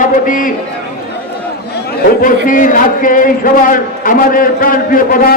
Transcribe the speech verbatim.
সভাপতি উপস্থিত আজকে এই সভার আমাদের প্রাণপ্রিয় প্রধান